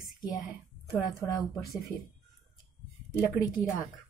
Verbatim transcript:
किया है थोड़ा थोड़ा ऊपर से। फिर लकड़ी की राख,